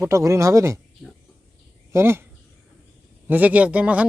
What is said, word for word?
ওটা ঘুরিন হবে নি কেন নিচে কি একদম মাথা